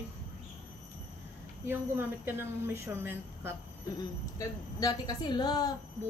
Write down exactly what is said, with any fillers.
Yung gumamit ka ng measurement cup. Mm-mm. Dati kasi, la,